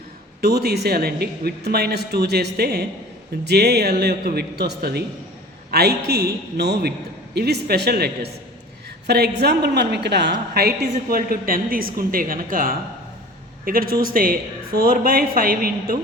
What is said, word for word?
Two తీసేయాలండి. Width minus two చేస్తే JL యొక్క width వస్తుంది, ఐకి నో విడ్త్. ఇవి స్పెషల్ లెటర్స్. ఫర్ ఎగ్జాంపుల్ మనం ఇక్కడ height is equal to ten తీసుకుంటే కనుక ఇక్కడ చూస్తే ఫోర్ బై ఫైవ్ ఇంటూ